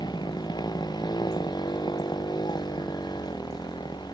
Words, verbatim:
(no speech)